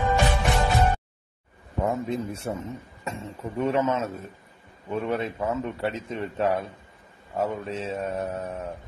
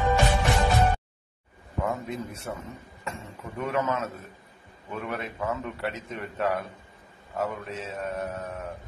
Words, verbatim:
பாம்பின் விஷம் கொடூரமானது. ஒருவரை பாம்பு கடித்து விட்டால் அவருடைய